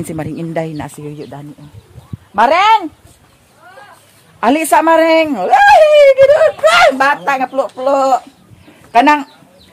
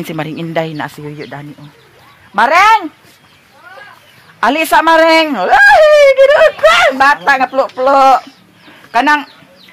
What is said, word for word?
Si Maring Inday na si Yuyo Dani. Oh. Mareng! Alisa Mareng! Ay, ginoon! Bata nga plo-plo. Kanang